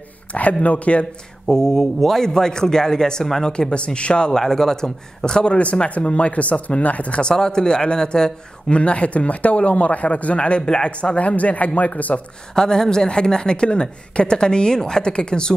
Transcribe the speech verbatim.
احب نوكيا ووايد ضايق خلقي على اللي قاعد يصير مع نوكيا، بس ان شاء الله على قولتهم الخبر اللي سمعته من مايكروسوفت من ناحيه الخسارات اللي اعلنتها ومن ناحيه المحتوى اللي هم راح يركزون عليه، بالعكس هذا هم زين حق مايكروسوفت، هذا هم زين حقنا احنا كلنا كتقنيين وحتى ككونسيومر.